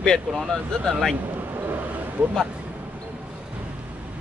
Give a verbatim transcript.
Biệt của nó là rất là lành, bốn mặt.